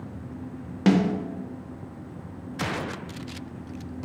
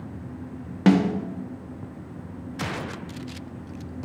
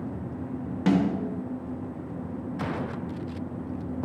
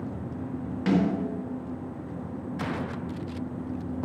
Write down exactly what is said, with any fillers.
(no speech)